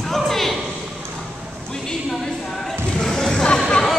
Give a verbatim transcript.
We eating on this side.